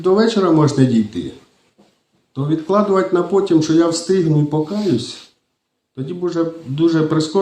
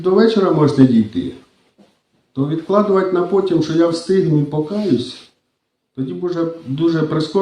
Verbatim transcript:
До вечора можете дійти. То відкладувати на потім, що я встигну і покаюсь, тоді буде дуже прискорено.